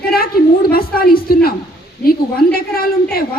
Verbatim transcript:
ఎకరాకి మూడు బస్తాలు ఇస్తున్నాం. మీకు వంద ఎకరాలు ఉంటే